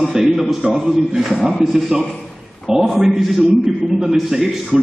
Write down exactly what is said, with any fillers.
Fällen, aber es ganz was Interessantes. Er sagt, auch wenn dieses ungebundene Selbst